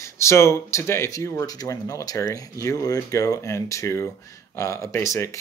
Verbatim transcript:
So today, if you were to join the military, you would go into uh, a basic